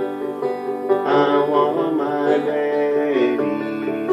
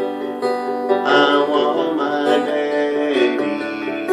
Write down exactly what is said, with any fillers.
I want my day.